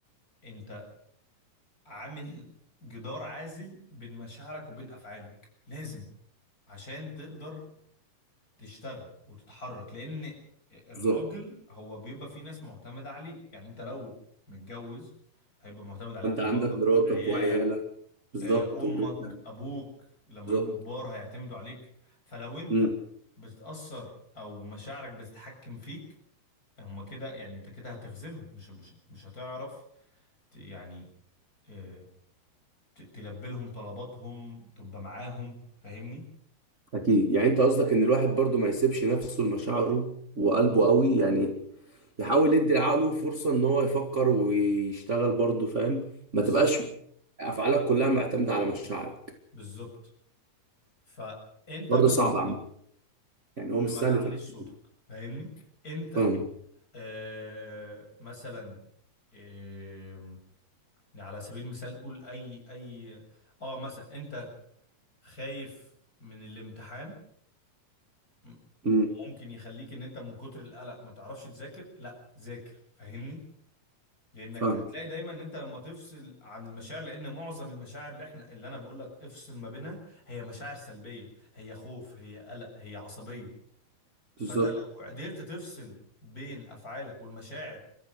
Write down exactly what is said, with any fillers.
انت عامل جدار عازل بين مشاعرك وبين افعالك، لازم عشان تقدر تشتغل وتتحرك. لان بالظبط. الراجل هو بيبقى في ناس معتمدة عليه، يعني انت لو متجوز هيبقى معتمد عليك انت عندك مراتك مراتك عيالك، وعيالك. آه، بالظبط امك وبيتك. ابوك لما يبقوا بالظبط. كبار هيعتمدوا عليك. فلو انت امم. بتتأثر او مشاعرك بتتحكم فيك، هما كده يعني انت كده هتخذلهم، مش مش مش هتعرف ت- يعني آه، ت- تلبي لهم طلباتهم، تبقى معاهم، فاهمني؟ اكيد، يعني انت قصدك ان الواحد برضو ما يسيبش نفسه لمشاعره وقلبه قوي يعني، يحاول يدي لعقله فرصة ان هو يفكر ويشتغل برضو، فاهم؟ ما تبقاش بالظبط. افعالك كلها معتمدة على مشاعرك. بالظبط. فانت برضه صعب عم، كراجل، يعني هو مش قول معايا سهل في معلش الحتة دي. صوتك، فاهمني؟ انت فاهم. آه مثلا آه على سبيل المثال قول اي اي اه مثلا انت خايف من الامتحان، م- امم. ممكن يخليك ان انت من كتر القلق ما تعرفش تذاكر. لا ذاكر، فاهمني؟ لانك فاهم. هتلاقي دايما ان انت لما تفصل عن المشاعر، لان معظم المشاعر اللي احنا اللي انا بقول لك افصل ما بينها هي مشاعر سلبيه، هي خوف، هي قلق، هي عصبيه. فانت بالظبط. لو قدرت تفصل بين افعالك والمشاعر